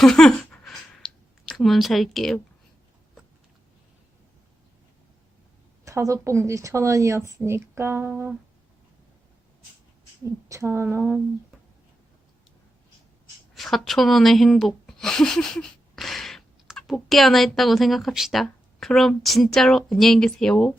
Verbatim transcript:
그만 살게요. 다섯 봉지 천 원이었으니까 이천 원. 사천 원의 행복. 뽑기 하나 했다고 생각합시다. 그럼 진짜로 안녕히 계세요.